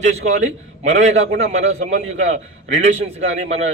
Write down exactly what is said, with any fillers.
చేసుకోవాలి. మనమే కాకుండా మన సంబంధిత రిలేషన్స్ కానీ మన